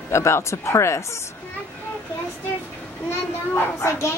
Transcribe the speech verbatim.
about to press.